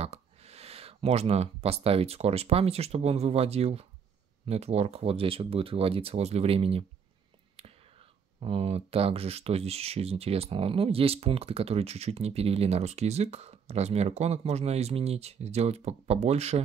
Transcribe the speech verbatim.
Можно поставить скорость памяти, чтобы он выводил network. Вот здесь вот будет выводиться возле времени. Также, что здесь еще из интересного? Ну, есть пункты, которые чуть-чуть не перевели на русский язык. Размер иконок можно изменить, сделать побольше.